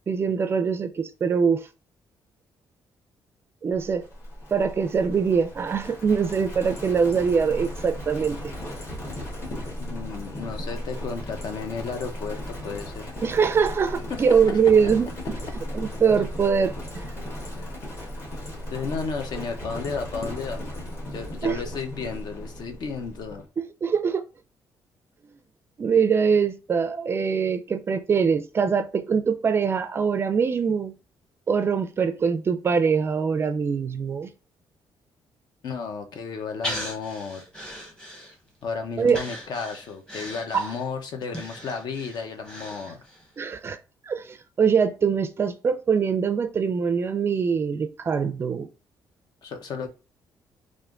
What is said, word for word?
visión de rayos X, pero uff, no sé para qué serviría. Ah, no sé para qué la usaría exactamente. Mm, No sé, te contratan en el aeropuerto, puede ser. Qué aburrido. El peor poder. Eh, No, no, señor, ¿para dónde va? ¿Para dónde va? Yo, yo lo estoy viendo, lo estoy viendo. Mira esta. Eh, ¿qué prefieres? ¿Casarte con tu pareja ahora mismo o romper con tu pareja ahora mismo? No, que viva el amor. Ahora Oye, mismo me caso. Que viva el amor, celebremos la vida y el amor. o sea, tú me estás proponiendo matrimonio a mi Ricardo. So- solo